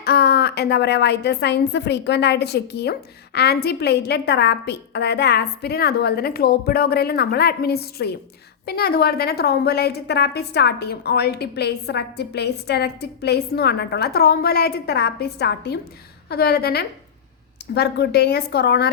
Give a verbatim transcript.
എന്താ പറയുക vital signs frequent ആയിട്ട് ചെക്ക് ചെയ്യും. ആൻറ്റി പ്ലേറ്റ്ലെറ്റ് തെറാപ്പി അതായത് ആസ്പിരിൻ അതുപോലെ തന്നെ ക്ലോപ്പിഡോഗ്രയിൽ നമ്മൾ അഡ്മിനിസ്റ്റർ ചെയ്യും. പിന്നെ അതുപോലെ തന്നെ ത്രോംബോലൈറ്റിക് തെറാപ്പി സ്റ്റാർട്ട് ചെയ്യും. ഓൾട്ടിപ്ലേസ്, റെക്റ്റിപ്ലേസ്, സ്റ്റെനക്റ്റിക് പ്ലേസ് എന്ന് പറഞ്ഞിട്ടുള്ള ത്രോംബോലൈറ്റിക് തെറാപ്പി സ്റ്റാർട്ട് ചെയ്യും. അതുപോലെ തന്നെ പെർക്യൂട്ടേനിയസ് കൊറോണറി